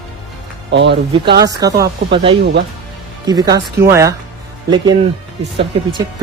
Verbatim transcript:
और विकास का तो आपको पता ही होगा कि विकास क्यों आया, लेकिन इस सब के पीछे